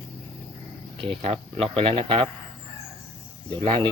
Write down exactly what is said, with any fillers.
โอเคครับล็อกไปแล้วนะครับเดี๋ยวล่างนี้